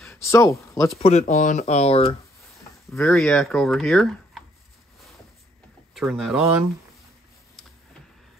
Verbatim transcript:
So let's put it on our Variac over here. Turn that on.